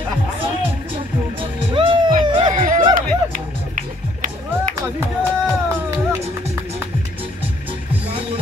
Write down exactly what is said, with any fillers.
Kasih